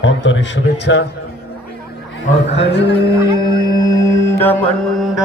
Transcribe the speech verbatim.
অন্তরের শুভেচ্ছা। অখণ্ড মণ্ডল।